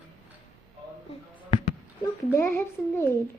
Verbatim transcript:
Yok be, hepsini değil.